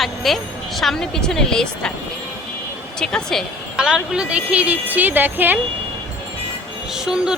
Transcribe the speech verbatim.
থাকবে, সামনে পিছনে লেস থাকবে, ঠিক আছে। কালারগুলো দেখিয়ে দিচ্ছি, দেখেন সুন্দর